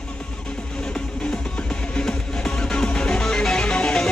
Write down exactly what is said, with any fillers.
(no speech)